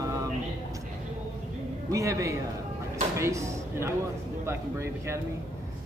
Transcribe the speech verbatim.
Um, we have a, uh, like a space in Iowa, Black and Brave Academy.